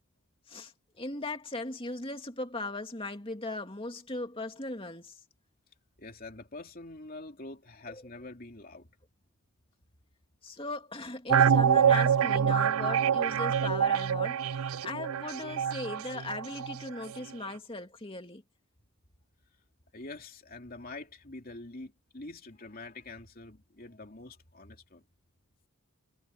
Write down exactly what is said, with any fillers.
In that sense, useless superpowers might be the most uh, personal ones. Yes, and the personal growth has never been loud. So, if someone asked me now what useless power I want, I would uh, say the ability to notice myself clearly. Yes, and the might be the le- least dramatic answer, yet the most honest one.